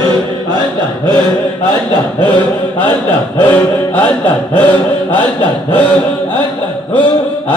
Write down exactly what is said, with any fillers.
Allah